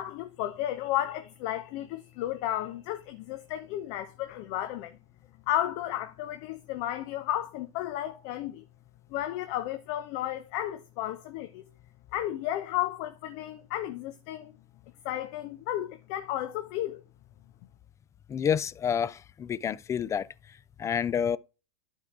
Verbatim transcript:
You forget what it's likely to slow down just existing in natural environment. Outdoor activities remind you how simple life can be when you're away from noise and responsibilities, and yet how fulfilling and existing, exciting well, it can also feel. Yes, uh, we can feel that. And uh,